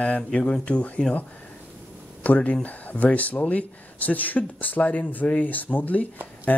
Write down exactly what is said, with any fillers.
and you're going to, you know, put it in very slowly, so it should slide in very smoothly.